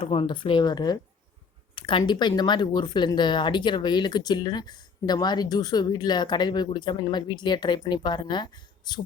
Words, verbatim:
இருக்கும் அந்த ஃப்ளேவரு. கண்டிப்பாக இந்த மாதிரி ஒரு ஃபில் இந்த அடிக்கிற வெயிலுக்கு சில்லுன்னு இந்த மாதிரி ஜூஸு வீட்டில் கடையில் போய் குடிக்காமல் இந்த மாதிரி வீட்டிலேயே ட்ரை பண்ணி பாருங்கள். சூப்